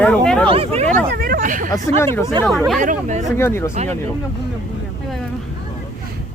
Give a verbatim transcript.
메롱 메롱 메롱 메롱 아 승현이로 승현이로 승현이로 승현이로